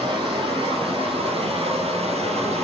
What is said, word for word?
(no speech)